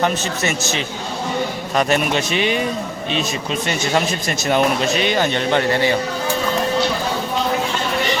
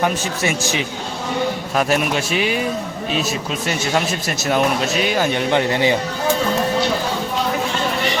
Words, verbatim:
삼십 센티미터 다 되는 것이 이십구 센티미터, 삼십 센티미터 나오는 것이 한 열 마리 되네요.